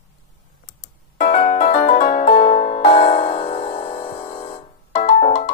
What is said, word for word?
(no speech)